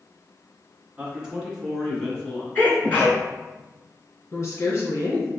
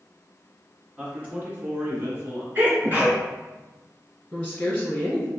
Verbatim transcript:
After twenty-four eventful... There was scarcely anything.